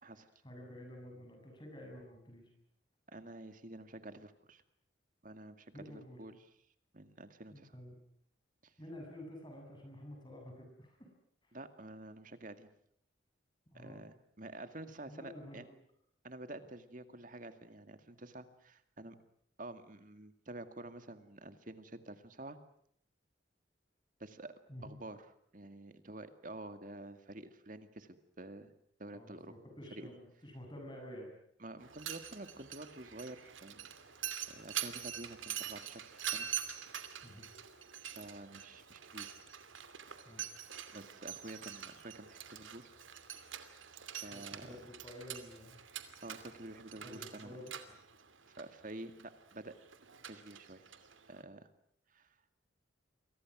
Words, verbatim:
حصل. حاجة بعيدة مضمونة. أنت بتشجع إيه ما قلتليش؟ انا يا سيدي انا مشجع ليفربول، وانا بشجع ليفربول ليفربول. من ألفين وتسعة. أنت من ألفين وتسعة لغاية عشان محمد صلاح وكده. لا انا انا مشجع قديم. آه اه. ما ألفين وتسعة سنة أنا يعني. ليفربول. انا بدأت تشجيع كل حاجة ألفين، يعني ألفين وتسعة. انا م- اه م- متابع كورة مثلا من ألفين وستة ألفين وسبعة، بس آه، مم. اخبار يعني اللي هو اه ده الفريق الفلاني كسب آه، دوري اه ابطال بس ما اوروبا كنتش فريق. ما كنتش مهتم أوي يعني. ما ما كنت بتفرج، كنت برضو صغير ف آه، ألفين وتسعة دي انا كنت أربعتاشر سنة، فمش مش كبير. بس اخويا كان اخويا كان بيحب ليفربول، ف حاجة تلقائيا. اه اخويا كبير بيحب ليفربول، حاجة فانا خلاص. ف- فايه لا بدأ تشجيع شوية. آه